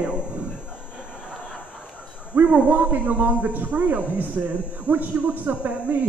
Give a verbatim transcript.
We were walking along the trail, he said, when she looks up at me.